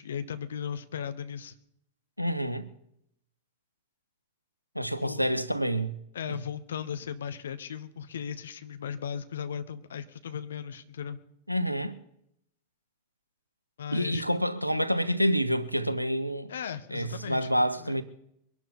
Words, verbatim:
E aí também que deu uma superada nisso. Uhum. Acho que com Vol- séries também. é, voltando a ser mais criativo, porque esses filmes mais básicos agora tão, as pessoas estão vendo menos, entendeu? E, Mas. e com- completamente entendível, porque também É, é, essa cidade exatamente. básica, Exatamente. né?